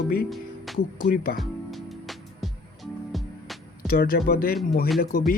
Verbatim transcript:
ছবি কুক্কুরিপা। চর্যাপদের মহিলা কবি